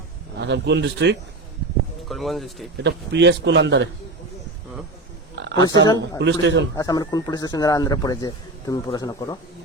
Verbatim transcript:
আচ্ছা, কোন district? Karimganj district. এটা পিএস কোন আন্ডারে? Police station. Police station. আচ্ছা, আমার কোন পুলিশ স্টেশন যারা আন্ডারে পড়ে যে তুমি পড়াশোনা করো?